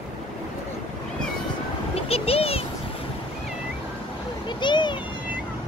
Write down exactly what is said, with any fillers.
Gede. Gede.